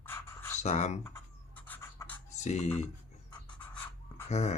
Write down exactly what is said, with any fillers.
สาม สี่ ห้า